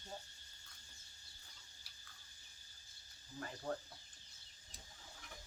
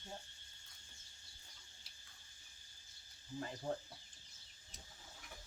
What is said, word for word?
ใหม่พด